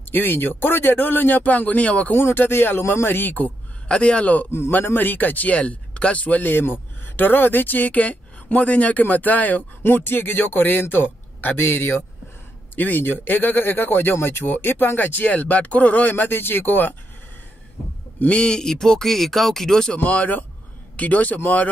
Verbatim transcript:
Iwinjo. Koro jadolo nyapango ni yawakunguno tadhi yalo mamariko. Adhi yalo mana marika chiel. Kastu walemo. To roho dhi chike. Modhi nyake Mathayo. Mutie gi jo Korintho. Abirio. Iwinjo. Eka eka kwa jo machuo. Ipanga chiel. But koro roho madhi chiko wa. Mi ipoki ikao kidoso moro. Kidoso moro.